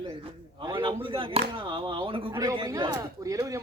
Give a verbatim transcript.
அவன் நம்மளுக்காக கேட்கறான். அவன் அவனுக்கு கூட கேட்கல. ஒரு எழுபது